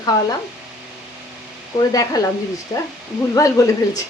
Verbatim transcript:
খাওয়ালাম, করে দেখালাম জিনিসটা, ভুলভাল বলে ফেলছি।